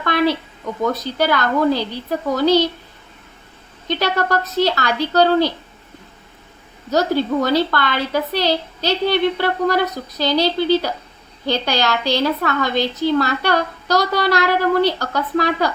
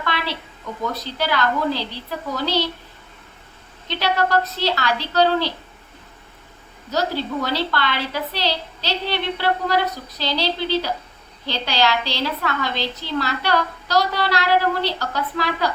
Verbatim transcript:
पाने उपोषित राहू नेदीच कोणी कीटक पक्षी आदी करुणे जो त्रिभुवनी पाळीत असे तेथे विप्रकुमार सुक्षेने पीडित हे तया तेन साहवेची मात तो तो नारद मुनी अकस्मात